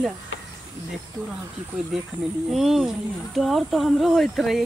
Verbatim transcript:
देख तो रहा कि कोई देख नहीं लिया। डर तो हमरो होइत रहे